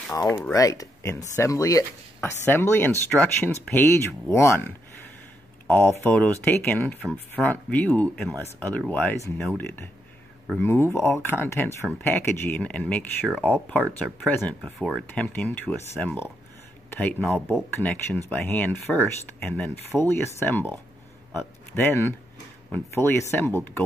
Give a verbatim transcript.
All right, assembly, assembly instructions, page one. All photos taken from front view unless otherwise noted. Remove all contents from packaging and make sure all parts are present before attempting to assemble. Tighten all bolt connections by hand first and then fully assemble. Uh, then, when fully assembled, go